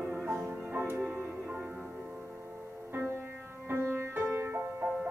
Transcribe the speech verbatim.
(no speech)